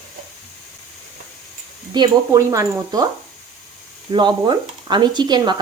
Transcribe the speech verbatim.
দেব পরিমাণ মতো লবণ। আমি চিকেন মাখা